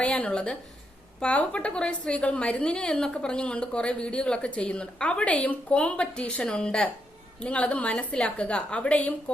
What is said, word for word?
പറയാനുള്ളത്, പാവപ്പെട്ട കുറെ സ്ത്രീകൾ മരുന്നിന് എന്നൊക്കെ പറഞ്ഞുകൊണ്ട് കുറെ വീഡിയോകളൊക്കെ ചെയ്യുന്നുണ്ട്. അവിടെയും കോമ്പറ്റീഷൻ ഉണ്ട്, നിങ്ങളത് മനസ്സിലാക്കുക. അവിടെയും